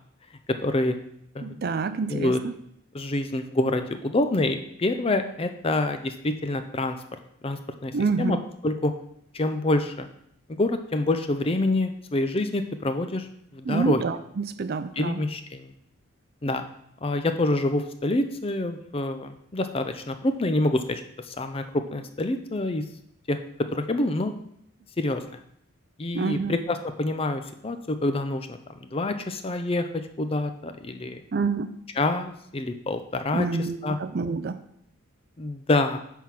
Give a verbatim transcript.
которые, э, Так, делают интересно. жизнь в городе удобной. Первое- это действительно транспорт, транспортная система, Мгм. поскольку чем больше город, тем больше времени своей жизни ты проводишь в Ну да, дороге, в принципе, да, вы в правы. перемещении. Да, а, я тоже живу в столице, в достаточно крупной. Не могу сказать, что это самая крупная столица из тех, в которых я был, но серьезная. И Мгм. прекрасно понимаю ситуацию, когда нужно там два часа ехать куда-то, или Мгм. час, или полтора Мгм. часа. Как много. Да.